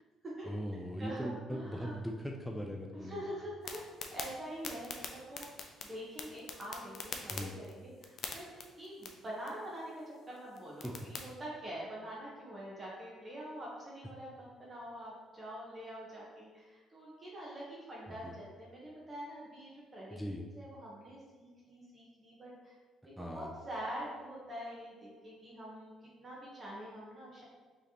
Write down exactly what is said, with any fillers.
ओह! ये तो मतलब बहुत दुखद खबर है मतलब ये। ऐसा ही है, मतलब वो देखेंगे, खा लेंगे, मज़े हुँ। करेंगे, बट ये बनाना-बनाने का चक्कर मत बोलो कि होता क्या है, बनाना क्यों है? जाके ले आओ, आपसे नहीं हो रहा है मत बनाओ, आप जाओ ले आओ जाके। तो उनकी ना अलग ही फंडा हुँ, चलते हैं। मैंने बताया ना अभी ये जो जी। ट्रेडिशंस है वो हमने सीख ली, सीख ली, बट एक हाँ, बहुत सैड होता है ये देख के कि हम कितना भी चाहें हम ना